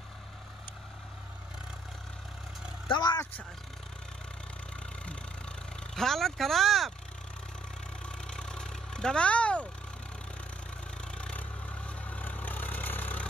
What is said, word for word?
तमाशा हालत खराब दबाओ।